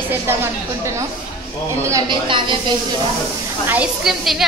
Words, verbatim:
చేద్దాం అనుకుంటున్నాం ఎందుకంటే కావ్య పేషెంట్ ఐస్ క్రీమ్ తిని